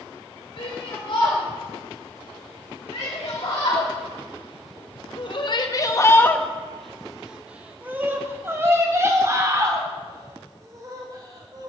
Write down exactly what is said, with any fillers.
(no speech)